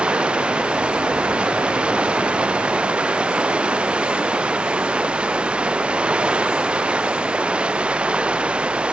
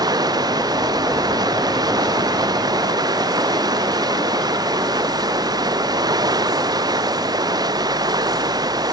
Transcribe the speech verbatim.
(no speech)